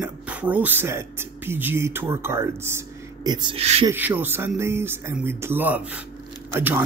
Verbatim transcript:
Pro Set P G A Tour cards. It's Shit Show Sundays, and we'd love a John